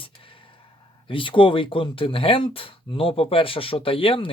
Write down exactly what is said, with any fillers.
військовий контингент, ну, по-перше, що таємний,